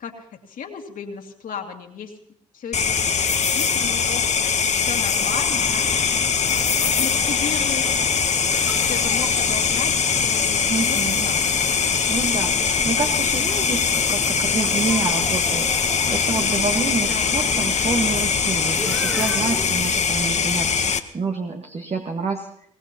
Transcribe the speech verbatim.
как хотелось бы именно с плаванием, есть все это все нормально, мотивирует, что это можно должна. Ну да. Мне кажется, что здесь как, как, как для меня работает. Это вот добавление спортом полной усилия. То есть я знаю, что мне, например, нужен, то есть я там раз